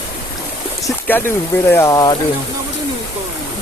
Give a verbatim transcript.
Xích cá đường về đây à, đường